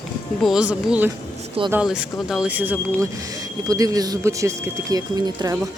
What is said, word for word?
бо забули, складали, складались і забули. І подивлюсь, зубочистки такі, як мені треба.